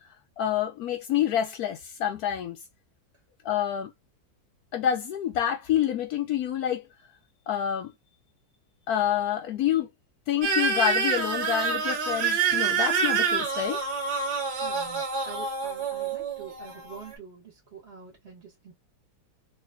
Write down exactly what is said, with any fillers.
uh, makes me restless sometimes. Um doesn't that feel limiting to you? Like, um uh, do you think you'd rather be alone than with your friends? No, that's not the case, right? Yeah, I would I, I like to I would want to just go out and just